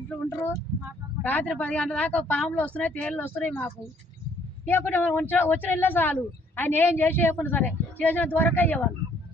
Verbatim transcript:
ఉంటారు రాత్రి పది గంటల దాకా పాములు వస్తున్నాయి, తేళ్ళు వస్తున్నాయి. మాకు ఇవ్వకుండా వచ్చిన ఇళ్ళ చాలు, ఆయన ఏం చేసి ఇవ్వకుండా సరే చేసినంత వరకు అయ్యేవాళ్ళు.